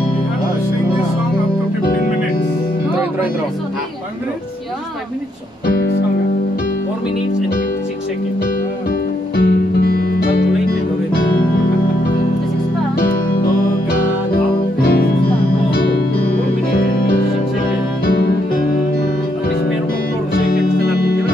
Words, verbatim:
have to sing this song up to fifteen minutes. No, five minutes only. Five minutes? Yeah. Five minutes. Four minutes and fifty-six seconds. Calculated already. fifty-six pa? Oh God. fifty-six pa? Four minutes and fifty-six seconds. At least meron pang four seconds na natin tira.